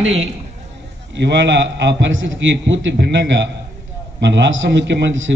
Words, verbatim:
కానీ ఇవాళ ఆ పరిస్థితికి పూర్తి భిన్నంగా మన రాష్ట్ర ముఖ్యమంత్రి